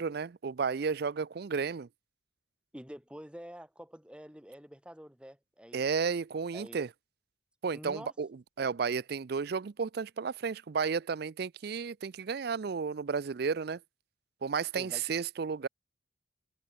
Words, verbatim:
né? O Bahia joga com o Grêmio. E depois é a Copa, é, é Libertadores, é. É, isso. é e com o Inter. É Pô, então o, é, o Bahia tem dois jogos importantes pela frente, que o Bahia também tem que, tem que ganhar no, no Brasileiro, né? Por mais que tá em sexto lugar.